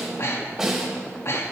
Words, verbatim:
(no speech)